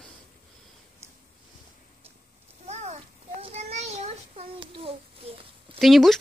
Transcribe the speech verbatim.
Мама, я уже наелась помидорки. Ты не будешь